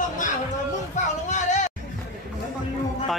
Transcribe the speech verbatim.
ตอน